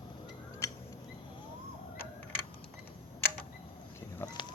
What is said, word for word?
โอเคครับ